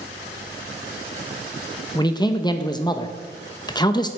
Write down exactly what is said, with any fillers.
When he came again to his mother, the Countess